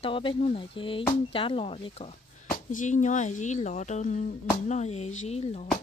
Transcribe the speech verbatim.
tao bênนู้นlà dễ chả lò vậy cọ dĩ nhỏ là dĩ lò đâu nó là dĩ lò